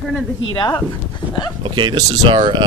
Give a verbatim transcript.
Turning the heat up. Okay, this is our uh,